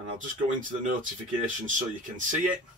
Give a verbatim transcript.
and I'll just go into the notifications so you can see it.